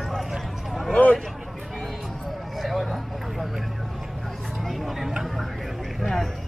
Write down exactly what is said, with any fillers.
Good.